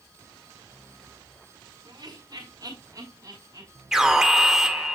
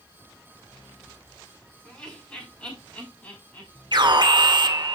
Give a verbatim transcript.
(no speech)